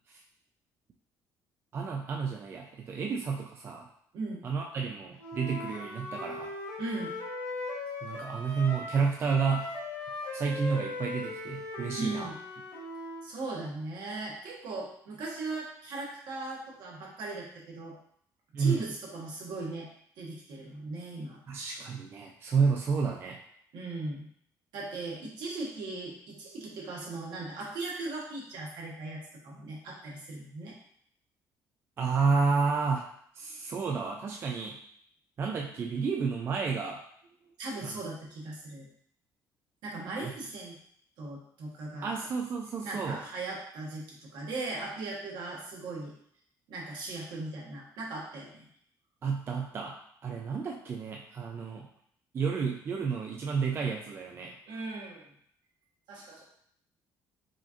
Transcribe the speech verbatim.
アナ、アナじゃないや、えっと、エルサとかさ、うん。あのあたりも出てくるようになったから、なんうん。かあの辺もキャラクターが最近のがいっぱい出てきて嬉しいな。うん。そうだね。結構昔はキャラクターとかばっかりだったけど、人物うん。とかもすごいね、出てきてるもんね、今。確かにね。そういえばそうだね。うん。だって、一時期、一時期っていうか、その、なんだ、悪役がフィーチャーされたやつとかもね、あったりするもんね。あー、そうだわ。確かに、なんだっけ、ビリーブの前が、多分あの、そうだった気がする。なんか、マレフィセントとかあ、が、そうそうそうなんかそ流行った時期とかで、悪役がすごい、なんか主役みたいな、なんかあったよね。う。あったあった。あれなんだっけね。あの、夜、夜の一番でかいやつだよね。うん。確か